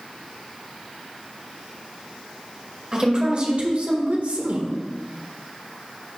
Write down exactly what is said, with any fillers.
I can promise you too some good singing.